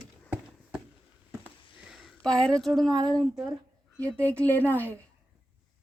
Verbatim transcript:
पायऱ्या चढून आल्यानंतर येथे एक लेणा आहे.